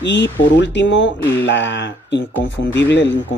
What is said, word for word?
Y por último, la inconfundible, el inconfundible